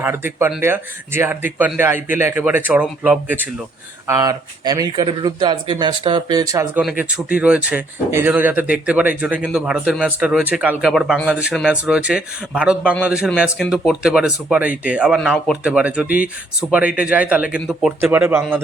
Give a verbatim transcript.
হার্দিক পান্ডিয়া, যে হার্দিক পান্ডিয়া আইপিএলে একেবারে চরম ফ্লপ গেছিল। আর আমেরিকার বিরুদ্ধে আজকে ম্যাচটা পেয়েছে, আজকে অনেকে ছুটি রয়েছে, এই জন্য যাতে দেখতে পারে, এই জন্য কিন্তু ভারতের ম্যাচটা রয়েছে। কালকে আবার বাংলাদেশের ম্যাচ রয়েছে। ভারত বাংলাদেশের ম্যাচ কিন্তু পড়তে পারে সুপার এইটে, আবার নাও পড়তে পারে। যদি সুপার এইটে যায় তাহলে কিন্তু পড়তে পারে বাংলাদেশ।